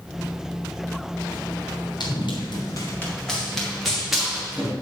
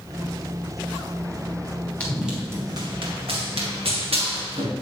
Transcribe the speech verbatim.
(no speech)